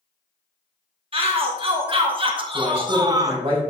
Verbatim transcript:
Ow, ow, ow, ow, So I stood up with my ow! right